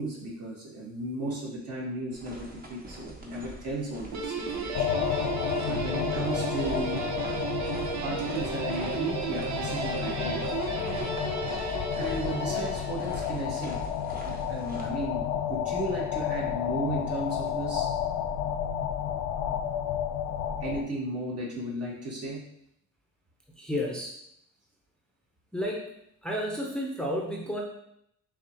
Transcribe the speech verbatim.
because uh, most of the time news never, never tells all those things. But when it comes to articles that I read, yeah, this is what I read. And besides, what else can I say? Um, I mean, would you like to add more in terms of this? Anything more that you would like to say? Yes, like I also feel proud because